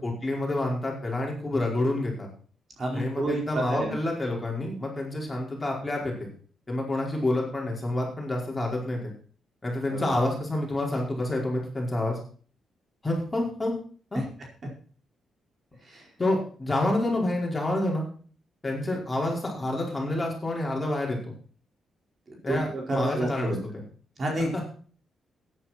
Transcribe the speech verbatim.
पोटलीमध्ये बांधतात त्याला आणि खूप रगडून घेतात. हां, आणि मग मग तो ते एक एकदा मावा प्रकार आहे. खाल्ला त्या लोकांनी, मग त्यांची शांतता आपल्या आप येते. ते मग कोणाशी बोलत पण नाही. संवाद पण जास्त साधत नाही ते. नाहीतर त्यांचा बरोबर. आवाज कसा मी तुम्हाला सांगतो कसा येतो माहिती आहे त्यांचा आवाज? हं, हं, हं, हं. तो जावा ना दो ना भाई ना, जावा दो ना. त्यांचा आवाज असा अर्धा थांबलेला असतो आणि अर्धा बाहेर येतो. तो त्या प्रकार मला मावाचं जास्त कारण असतो आवडतो. ते. हां, नाही